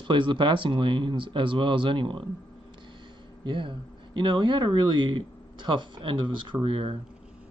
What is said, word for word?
plays the passing lanes as well as anyone. Yeah. You know, he had a really tough end of his career.